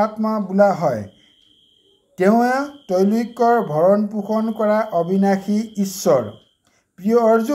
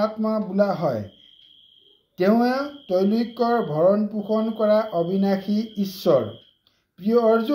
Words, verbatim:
আত্মা বোলা হয়। তেওঁৱে তৈলিকৰ ভৰণ পোষণ কৰা অবিনাশী ঈশ্বৰ। প্ৰিয় অৰ্জুন,